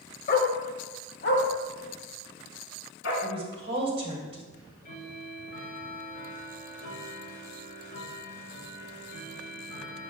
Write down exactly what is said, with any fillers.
It was Paul's turn to